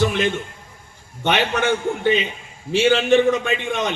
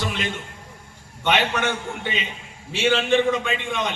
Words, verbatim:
లేదు. భయపడకుంటే మీరందరూ కూడా బయటికి రావాలి.